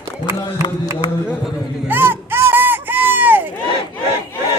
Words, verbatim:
பொன்னாலை போற்றி கௌரவிக்கப்பட்ட